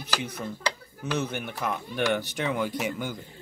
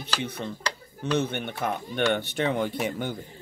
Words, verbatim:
you from moving the car. The steering wheel can't move it.